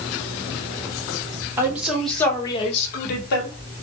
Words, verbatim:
I'm so sorry I scooted them.